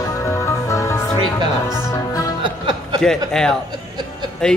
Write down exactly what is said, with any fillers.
Three cars. Get out.